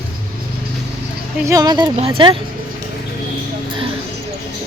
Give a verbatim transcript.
এই যে আমাদের বাজার।